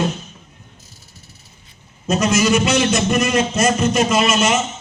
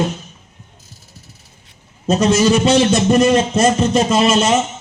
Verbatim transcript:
ఒక వెయ్యి రూపాయల డబ్బులు ఒక క్వార్టర్తో కావాలా,